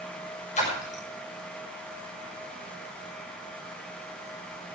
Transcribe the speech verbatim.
(no speech)